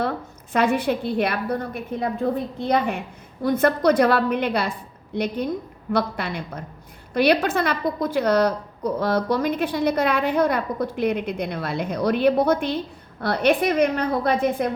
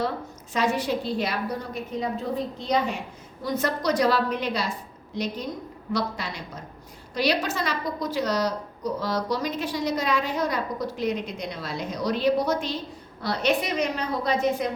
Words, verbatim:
साजिशें की है, आप दोनों के खिलाफ जो भी किया है उन सबको जवाब मिलेगा, लेकिन वक्त आने पर। तो ये पर्सन आपको कुछ कम्युनिकेशन लेकर आ रहे हैं और आपको कुछ क्लियरिटी देने वाले हैं, और ये बहुत ही आ, ऐसे वे में होगा जैसे